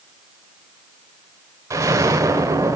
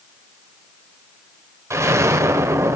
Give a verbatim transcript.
(no speech)